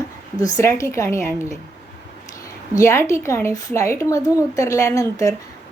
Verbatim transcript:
दुसऱ्या ठिकाणी आणले. या ठिकाणी फ्लाईटमधून उतरल्यानंतर